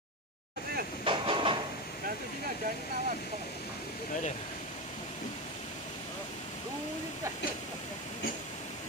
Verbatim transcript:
Nah itu sini ada yang tawar kok. Ada. Oh, ini